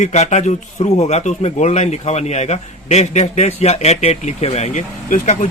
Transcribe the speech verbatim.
काटा जो शुरू होगा तो उसमें गोल्ड लाइन लिखा हुआ नहीं आएगा, डैश डैश डैश या एट एट लिखे हुए आएंगे। तो इसका कोई